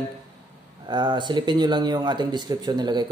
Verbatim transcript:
Uh, silipin nyo lang yung ating description nilagay ko.